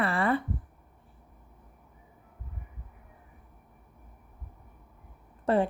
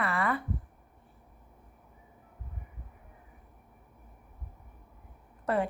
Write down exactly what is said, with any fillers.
เปิด